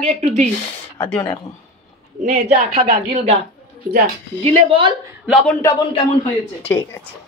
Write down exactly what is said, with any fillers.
একটু দি আর দিও না এখন নে যা খাগা গিলগা যা গিলে বল লবণ টবণ কেমন হয়েছে ঠিক আছে